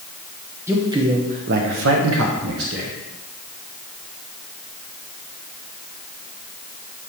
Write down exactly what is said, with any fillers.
You'll feel like a frightened cop next day.